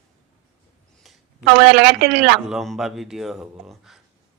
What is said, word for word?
লম্বা ভিডিও হবো।